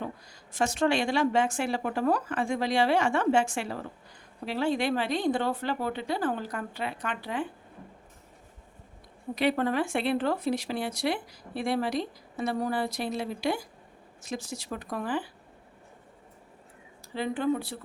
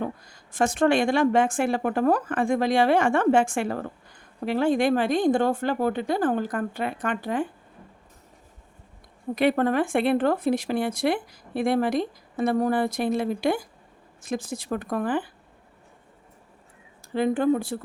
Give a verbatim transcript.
வரும். ஃபஸ்ட் ரோவில் எதெல்லாம் பேக் சைடில் போட்டோமோ அது வழியாகவே அதான் பேக் சைடில் வரும். ஓகேங்களா, இதே மாதிரி இந்த ரோ ஃபுல்லாக போட்டுட்டு நான் உங்களுக்கு காட்டுறேன் காட்டுறேன் ஓகே, இப்போ நம்ம செகண்ட் ரோ ஃபினிஷ் பண்ணியாச்சு. இதே மாதிரி அந்த மூணாவது செயினில் விட்டு ஸ்லிப் ஸ்டிச் போட்டுக்கோங்க. ரெண்டு ரோ முடிச்சுக்கோங்க.